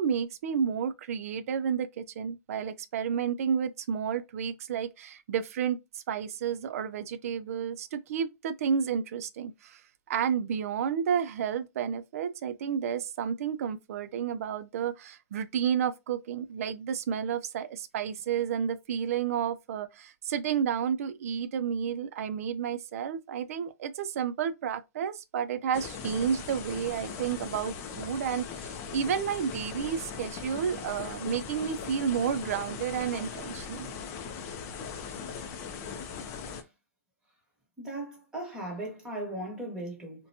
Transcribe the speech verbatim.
makes me more creative in the kitchen while experimenting with small tweaks like different spices or vegetables to keep the things interesting. And beyond the health benefits, I think there's something comforting about the routine of cooking, like the smell of si- spices and the feeling of uh, sitting down to eat a meal I made myself. I think it's a simple practice, but it has changed the way I think about food and even my daily schedule, uh, making me feel more grounded and intentional. That's a habit I want to build too.